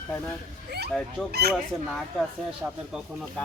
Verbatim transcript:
তাই না? চক্ষু আছে, নাক আছে, সাপের কখনো